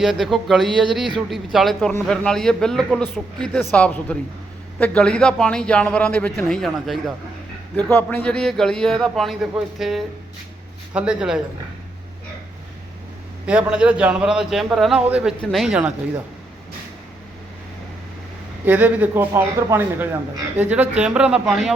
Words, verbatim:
ਇਹ ਦੇਖੋ ਗਲੀ ਹੈ ਜਿਹੜੀ ਛੋਟੀ ਵਿਚਾਲੇ ਤੁਰਨ ਫਿਰਨ ਵਾਲੀ ਇਹ ਬਿਲਕੁਲ ਸੁੱਕੀ ਤੇ ਸਾਫ਼ ਸੁਥਰੀ ਤੇ ਗਲੀ ਦਾ ਪਾਣੀ ਜਾਨਵਰਾਂ ਦੇ ਵਿੱਚ ਨਹੀਂ ਜਾਣਾ ਚਾਹੀਦਾ। ਦੇਖੋ ਆਪਣੀ ਜਿਹੜੀ ਇਹ ਗਲੀ ਹੈ ਇਹਦਾ ਪਾਣੀ ਦੇਖੋ ਇੱਥੇ ਥੱਲੇ ਚਲਿਆ ਜਾਂਦਾ। ਇਹ ਆਪਣਾ ਜਿਹੜਾ ਜਾਨਵਰਾਂ ਦਾ ਚੈਂਬਰ ਹੈ ਨਾ ਉਹਦੇ ਵਿੱਚ ਨਹੀਂ ਜਾਣਾ ਚਾਹੀਦਾ। ਇਹਦੇ ਵੀ ਦੇਖੋ ਆਪਾਂ ਉੱਧਰ ਪਾਣੀ ਨਿਕਲ ਜਾਂਦਾ। ਇਹ ਜਿਹੜਾ ਚੈਂਬਰਾਂ ਦਾ ਪਾਣੀ ਆ